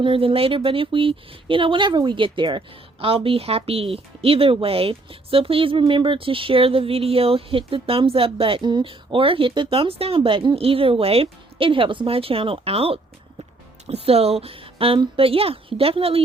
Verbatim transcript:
sooner than later, but if we, you know, whenever we get there, I'll be happy either way. So please remember to share the video, hit the thumbs up button, or hit the thumbs down button. Either way, it helps my channel out. So, um, but yeah, definitely